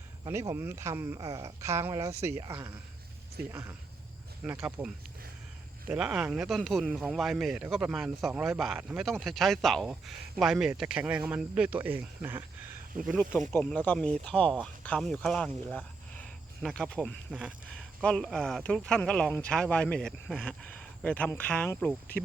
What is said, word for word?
อันนี้ผมทำค้างไว้แล้วสี่อ่างสี่อ่างนะครับผมแต่ละอ่างเนี่ยต้นทุนของไวเมดก็ประมาณสองร้อยบาทไม่ต้องใช้เสาไวเมดจะแข็งแรงของมันด้วยตัวเองนะฮะมันเป็นรูปทรงกลมแล้วก็มีท่อค้ำอยู่ข้างล่างอยู่แล้วนะครับผมนะฮะก็ทุกท่านก็ลองใช้ไวเมดนะฮะไปทำค้างปลูกที่